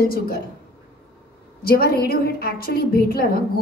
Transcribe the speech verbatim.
चुका आहे. जेव्हा रेडिओहेड ऍक्च्युअली भेटलं ना